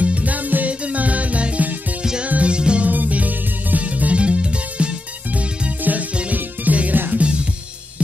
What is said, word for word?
and I'm living my life just for me.